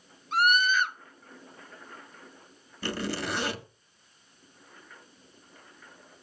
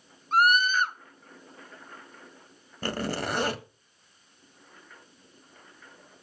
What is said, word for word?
(no speech)